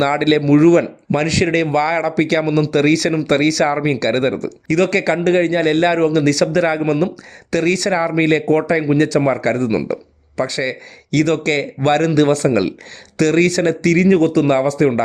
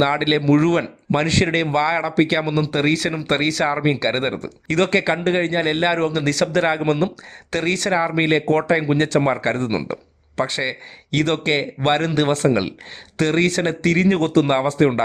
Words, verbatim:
നാടിലെ മുഴുവൻ മനുഷ്യരുടെയും വായടപ്പിക്കാമെന്നും തെറീശനും തെറീശ ആർമിയും കരുതരുത്. ഇതൊക്കെ കണ്ടു കഴിഞ്ഞാൽ എല്ലാവരും അങ്ങ് നിശബ്ദരാകുമെന്നും തെറീശൻ ആർമിയിലെ കോട്ടയം കുഞ്ഞച്ചന്മാർ കരുതുന്നുണ്ട്. പക്ഷേ ഇതൊക്കെ വരും ദിവസങ്ങളിൽ തെറീശനെ തിരിഞ്ഞു കൊത്തുന്ന അവസ്ഥയുണ്ടാകും.